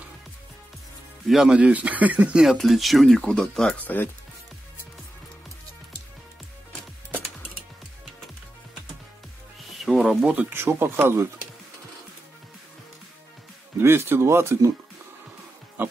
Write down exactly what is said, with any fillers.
Я надеюсь, не отлечу никуда. Так, стоять. Все, работать. Что показывает? двести двадцать. Ну, а